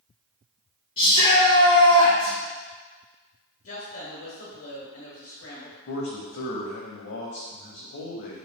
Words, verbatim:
Shit! Just then the whistle blew and there was a scramble. Towards the third, having lost in his old age